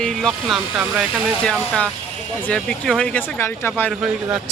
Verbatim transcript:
এই লক নামটা আমরা এখানে যে আমটা যে বিক্রি হয়ে গেছে, গাড়িটা বাইর হয়ে যাচ্ছে।